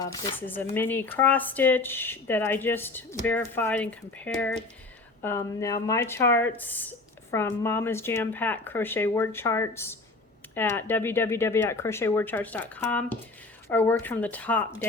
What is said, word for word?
Uh, this is a mini cross stitch that I just verified and compared. Um, now my charts from Mama's Jam Pack Crochet Word Charts at w w w dot crochet word charts dot com are worked from the top down.